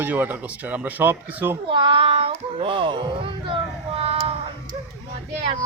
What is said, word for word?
ওই যে water coaster আমরা সব কিছু ওয়াও ওয়াও সুন্দর ওয়াও মজা